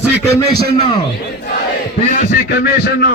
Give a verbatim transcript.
commission PRC commission